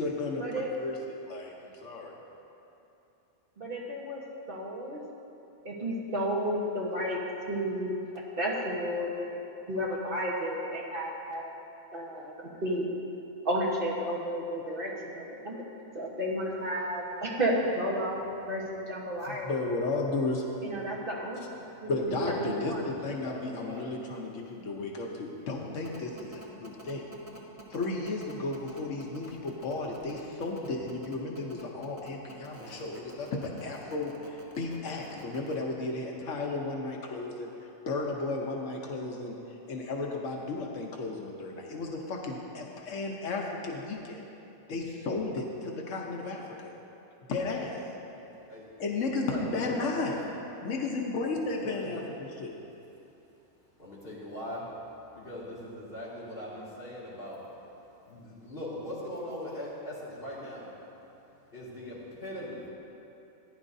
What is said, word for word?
But if, but if it was sold, if you sold the rights to a festival, whoever buys it, they have uh, complete ownership over the direction of the company. So if they want to have Rolo versus Jambalaya, but with all due respect, you know, that's the ownership. But doctor, this is the thing I mean, I'm really trying to get people to wake up to. Don't think this is a new thing. Three years ago, before these new people bought it, they sold it, and if you remember, it was an all-in piano show. It was nothing but Afrobeat acts. Remember that was there? They had Tyler one night closing, Burna Boy one night closing, and Erykah Badu, I think, closing the third night. It was the fucking Pan-African weekend. They sold it to the continent of Africa. Dead ass. And niggas done bad eye. Niggas embrace that Pan-African shit. Let me tell you why. Because this is exactly what I've been saying about. Look, what's going on with Essence right now is the epitome